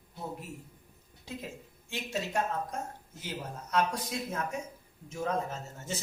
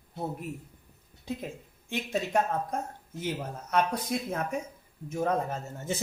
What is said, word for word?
होगी। ठीक है, एक तरीका आपका ये वाला, आपको सिर्फ यहाँ पे जोड़ा लगा देना। जैसे